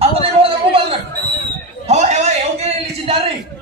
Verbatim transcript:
Atau di bawah mobil kan? Oh, ewa, oke, licin dari.